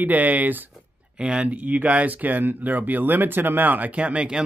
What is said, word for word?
days, and you guys can, there'll be a limited amount. I can't make endless